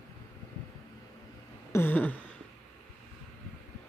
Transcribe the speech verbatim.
Mm-hmm.